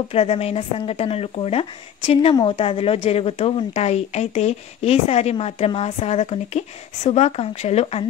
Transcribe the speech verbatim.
ప్రదమైన సంఘటనలు కూడా చిన్న మోతాదులో జరుగుతూ ఉంటాయి. అయితే ఈసారి మాత్రం ఆ సాధకునికి శుభాకాంక్షలు